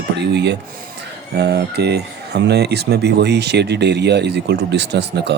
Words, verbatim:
पड़ी हुई है कि हमने इसमें भी वही shaded area is equal to distance निकाल